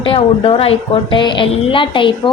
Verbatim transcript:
ആയിക്കോട്ടെ ഔട്ട്ഡോർ ആയിക്കോട്ടെ എല്ലാ ടൈപ്പും